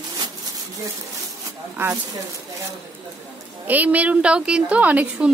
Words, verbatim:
আচ্ছা, এই মেরুনটাও কিন্তু অনেক সুন্দর।